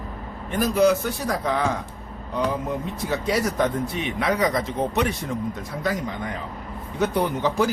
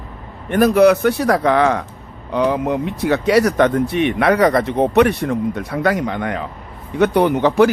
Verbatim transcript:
이런 거 쓰시다가 어 뭐 미치가 깨졌다든지 낡아 가지고 버리시는 분들 상당히 많아요. 이것도 누가 버리